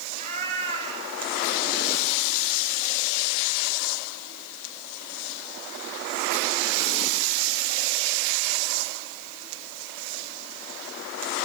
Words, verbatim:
(no speech)